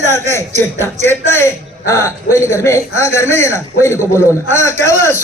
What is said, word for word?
काय चेट्टा चेट्टा आहे. हाँ वही घर में हाँ घर में है ना, वही को बोलो ना. हाँ क्या हुआ